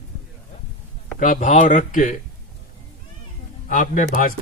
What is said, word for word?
का भाव रख के आपने भाजपा